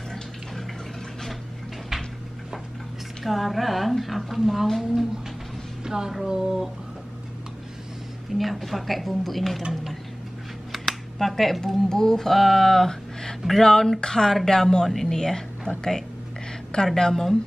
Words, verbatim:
Sekarang aku mau taruh ini, aku pakai bumbu ini teman-teman, pakai bumbu uh, ground cardamom ini ya, pakai cardamom.